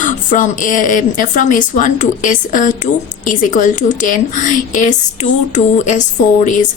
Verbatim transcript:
from a, from S one to S two is equal to ten, S two to S four is